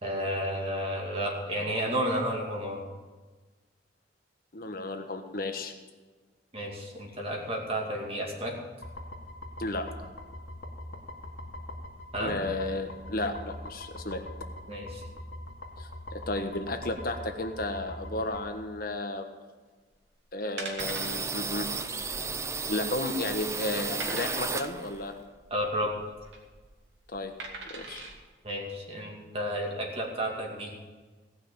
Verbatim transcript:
آه يعني نوع من انواع اللحوم أهو. نوع من انواع اللحوم، ماشي. ماشي، انت الاكله بتاعتك دي اسماك؟ لا. ها؟ آه لا لا، مش اسماك. ماشي. طيب الأكلة بتاعتك أنت عبارة عن آه، آه، م- م- لحوم يعني، آه، فراخ مثلا ولا؟ قربت. طيب ماشي. ماشي، انت الاكله بتاعتك دي